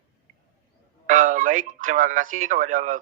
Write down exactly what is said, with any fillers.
Uh, baik, terima kasih kepada